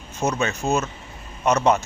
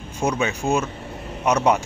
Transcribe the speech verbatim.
فور باي فور أربع